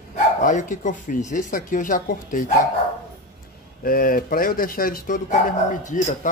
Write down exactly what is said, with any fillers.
Aí o que que eu fiz? Esse aqui eu já cortei, tá? É, pra eu deixar eles todos com a mesma medida, tá?